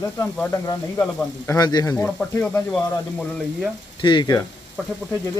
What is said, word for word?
ਤੁਹਾਨੂੰ ਪਾ ਡੰਗਰਾਂ ਨਹੀਂ ਗੱਲ ਬਣਦੀ। ਹਾਂਜੀ ਹਾਂਜੀ ਹੁਣ ਪੱਠੇ ਉਦਾਂ ਜਵਾਰ ਅੱਜ ਮੁੱਲ ਲਈ ਆ। ਠੀਕ ਆ। ਪੱਠੇ ਪੁੱਠੇ ਜਿਹੜੇ